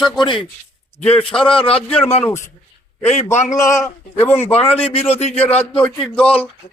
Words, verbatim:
আশা করি যে সারা রাজ্যের মানুষ এই বাংলা এবং বাঙালি বিরোধী যে রাজনৈতিক দল